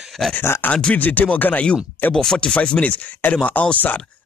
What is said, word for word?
uh, and read the demo Ghana you about forty-five minutes edema outside